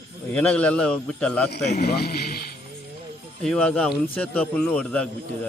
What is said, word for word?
ಹೆಣಗಳೆಲ್ಲ ಹೋಗ್ಬಿಟ್ಟು ಅಲ್ಲಿ ಹಾಕ್ತಾಯಿದ್ರು. ಇವಾಗ ಹುಣಸೆ ತೋಪನ್ನು ಹೊಡೆದಾಕ್ಬಿಟ್ಟಿದ್ದಾರೆ.